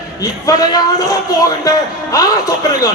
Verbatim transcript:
ഇവിടെയാണോ പോകണ്ടേ ആ സ്വപ്നം